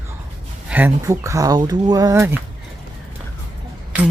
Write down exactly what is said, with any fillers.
แห่งภูเขาด้วย